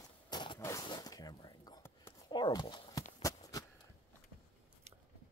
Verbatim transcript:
How's that camera angle? Horrible.